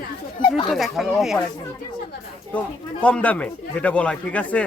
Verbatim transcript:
দ্রুত দেখানো কম দামে যেটা বলা হয়, ঠিক আছে।